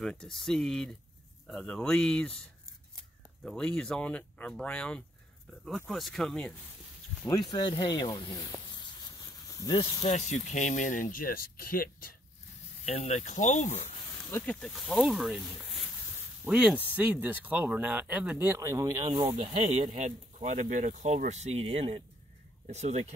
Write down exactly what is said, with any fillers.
prevent the seed, uh, the leaves. The leaves on it are brown. But look what's come in. We fed hay on here. This fescue came in and just kicked. And the clover, look at the clover in here. We didn't seed this clover. Now, evidently, when we unrolled the hay, it had quite a bit of clover seed in it. And so they